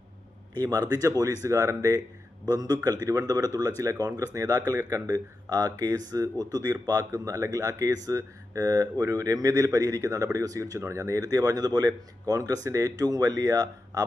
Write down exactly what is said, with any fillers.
ഈ മർദ്ദിച്ച പോലീസുകാരൻ്റെ ബന്ധുക്കൾ, തിരുവനന്തപുരത്തുള്ള ചില കോൺഗ്രസ് നേതാക്കളെ കണ്ട് ആ കേസ് ഒത്തുതീർപ്പാക്കുന്ന അല്ലെങ്കിൽ ആ കേസ് ഒരു രമ്യതയിൽ പരിഹരിക്കുന്ന നടപടികൾ സ്വീകരിച്ചെന്നാണ്. ഞാൻ നേരത്തെ പറഞ്ഞതുപോലെ കോൺഗ്രസിൻ്റെ ഏറ്റവും വലിയ